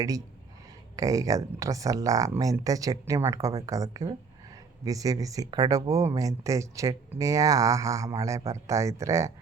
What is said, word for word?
Ready. ಕೈಗೆ ಡ್ರೆಸ್ಸೆಲ್ಲ ಮೆಂತ್ಯ ಚಟ್ನಿ ಮಾಡ್ಕೋಬೇಕು. ಅದಕ್ಕೆ ಬಿಸಿ ಬಿಸಿ ಕಡುಬು ಮೆಂತ್ಯ ಚಟ್ನಿಯ ಆಹಾ ಮಳೆ ಬರ್ತಾಯಿದ್ರೆ